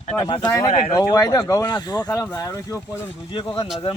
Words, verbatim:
ઘઉં આવી જાવ ઘઉં ના જો ખરા રાયડો શું પડ્યો જોજે કોક નજર